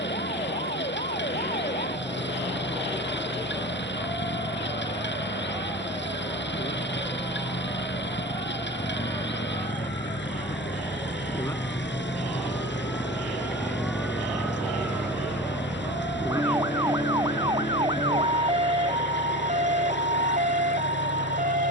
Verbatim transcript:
(no speech)